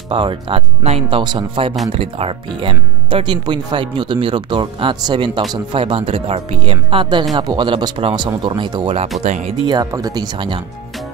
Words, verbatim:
powered at nine thousand five hundred R P M, thirteen point five newton meter of torque at seven thousand five hundred R P M. At dahil nga po kadalabas pa lamang sa motor na ito, wala po tayong idea pagdating sa kanyang